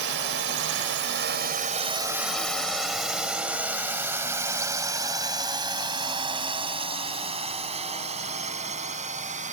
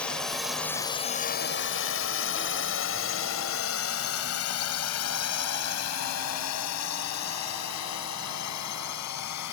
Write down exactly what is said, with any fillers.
(no speech)